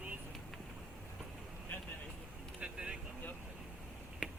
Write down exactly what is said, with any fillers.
Sen de yap.